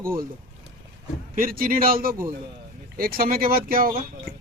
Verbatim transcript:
घोल दो, फिर चीनी डाल दो, घोल दो। एक समय के बाद क्या होगा,